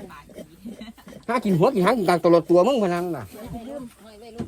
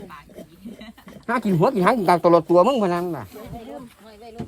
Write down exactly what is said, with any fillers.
ถ้ากินหัวกินหางกินตามตัวตัวมึงพนังน่ะ